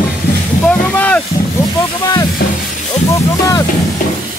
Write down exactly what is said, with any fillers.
Un poco más, un poco más, un poco más.